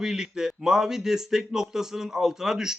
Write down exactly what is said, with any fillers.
birlikte mavi destek noktasının altına düştü.